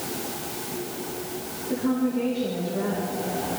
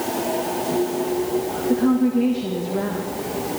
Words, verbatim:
The congregation is round.